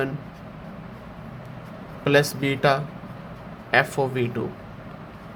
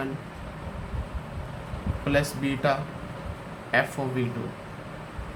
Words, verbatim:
plus beta F O V two.